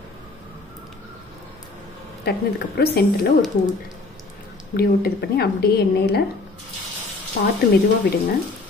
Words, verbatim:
தட்டினதுக்கப்புறம் சென்டரில் ஒரு ஹோல் இப்படி ஓட்டது பண்ணி அப்படியே எண்ணெயில் பார்த்து மெதுவாக விடுங்க.